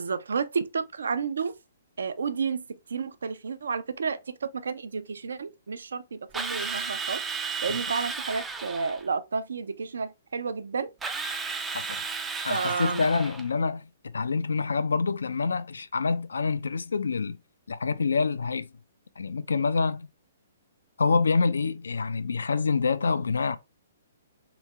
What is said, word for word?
بالضبط، هو التيك توك عنده آآ audience كتير مختلفين، وعلى فكرة تيك توك مكان educational مش شرط يبقى كله هاهاها، لإن فعلًا في حاجات لقطتها فيه educational حلوة جدًا. حصل، أنا حسيت ف فعلًا إن أنا اتعلمت منه حاجات برضُك لمّا أنا اش عملت uninterested لل للحاجات اللي هي الهايفة، يعني ممكن مثلًا هو بيعمل إيه، يعني بيخزّن data وبناء